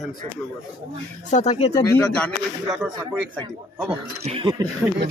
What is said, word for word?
হেণ্ডশেক ল'ব। চাকিটা জানিলে কিবা চাকৰি খাই দিব হ'ব।